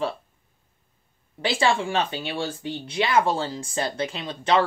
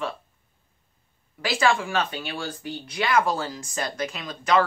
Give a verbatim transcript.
based off of nothing. It was the Javelin set that came with Dark